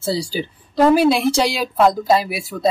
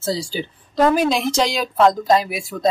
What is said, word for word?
Suggested. तो हमें नहीं चाहिए, फालतू टाइम वेस्ट होता है।